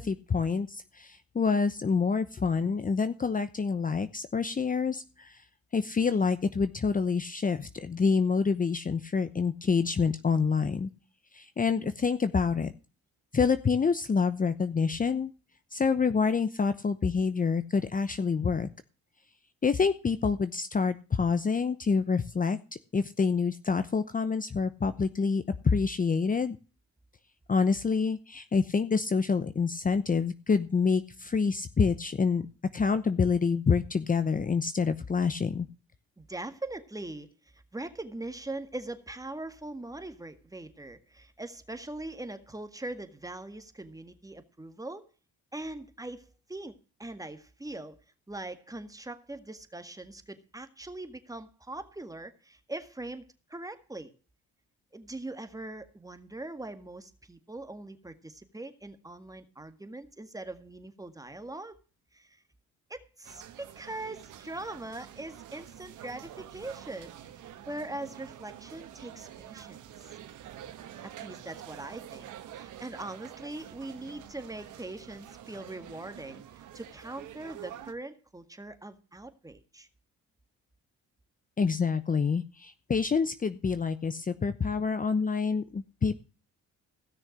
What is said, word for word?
points was more fun than collecting likes or shares, I feel like it would totally shift the motivation for engagement online. And think about it, Filipinos love recognition, so rewarding thoughtful behavior could actually work. Do you think people would start pausing to reflect if they knew thoughtful comments were publicly appreciated? Honestly, I think the social incentive could make free speech and accountability work together instead of clashing. Definitely. Recognition is a powerful motivator, especially in a culture that values community approval. And I think and I feel like constructive discussions could actually become popular if framed correctly. Do you ever wonder why most people only participate in online arguments instead of meaningful dialogue? It's because drama is instant gratification, whereas reflection takes patience. At least that's what I think. And honestly, we need to make patience feel rewarding to counter the current culture of outrage. Exactly. Patience could be like a superpower online. Pe-